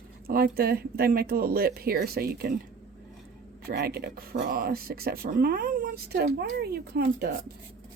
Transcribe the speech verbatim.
I like the, they make a little lip here so you can drag it across, except for mine wants to, why are you clumped up?